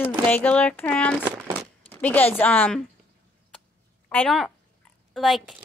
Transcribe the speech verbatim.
regular crayons because um I don't like